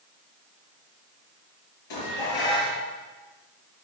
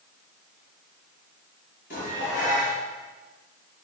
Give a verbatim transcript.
(no speech)